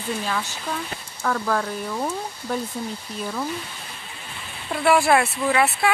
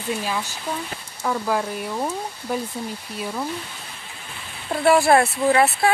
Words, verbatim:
Земяшка, арбореум, бальзамиферум. Продолжаю свой рассказ.